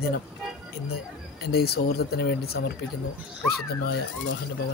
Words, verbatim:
ദിനം ഇന്ന് എൻ്റെ ഈ സുഹൃത്തിന് വേണ്ടി സമർപ്പിക്കുന്നു. പരിശുദ്ധമായ അല്ലാഹുവിൻ്റെ ഭവനം